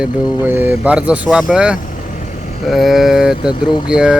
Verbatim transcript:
Były bardzo słabe, te drugie